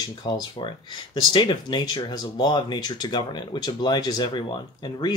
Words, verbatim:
calls for it. The state of nature has a law of nature to govern it, which obliges everyone, and reason